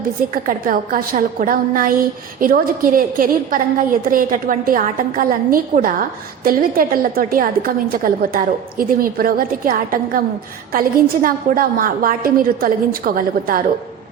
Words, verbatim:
బిజీగా గడిపే అవకాశాలు కూడా ఉన్నాయి. ఈరోజు కెరీర్ పరంగా ఎదురయ్యేటటువంటి ఆటంకాలన్నీ కూడా తెలివితేటలతోటి అధిగమించగలుగుతారు. ఇది మీ పురోగతికి ఆటంకం కలిగించినా కూడా వాటి మీరు తొలగించుకోగలుగుతారు.